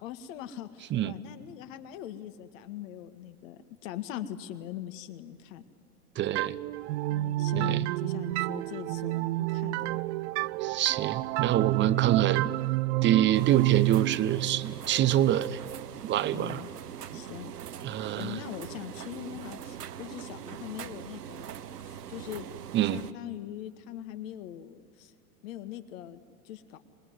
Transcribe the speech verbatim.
哦，是吗？是。哇，那那个还蛮有意思的，咱们没有那个，咱们上次去没有那么细，你们看。对。行，就像你说，这次我们看到。行，那我们看看第六天就是轻松的玩一玩。行。呃。那我想轻松的话，估计小孩还没有那个，就是相当于他们还没有、嗯、没有那个，就是搞